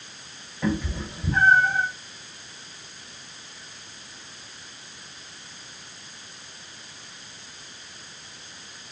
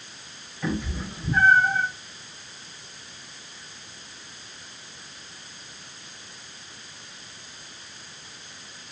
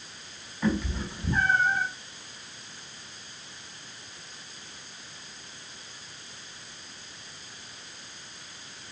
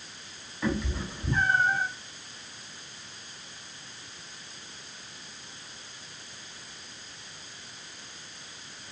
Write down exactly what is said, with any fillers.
(no speech)